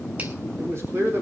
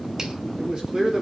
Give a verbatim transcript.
It was clear that